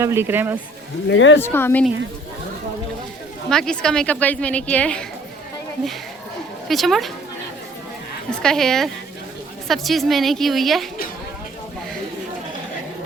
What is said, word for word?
अब लिख रहे हैं बस, काम ही नहीं है। बाकी इसका मेकअप गाइज मैंने किया है, पीछे मुड़, इसका हेयर सब चीज़ मैंने की हुई है।